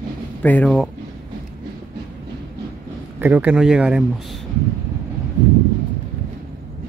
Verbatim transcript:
pero creo que no llegaremos.